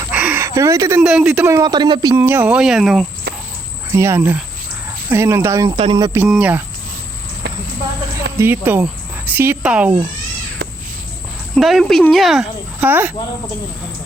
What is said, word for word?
May tatandahan dito, may mga tanim na pinya. O, oh, ayan o. Oh. Ayan. Ayan, ang daming tanim na pinya. Dito. Sitaw. Ang daming pinya. Ha?